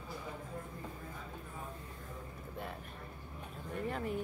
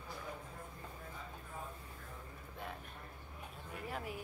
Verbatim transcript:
Look at that. Yummy, yummy.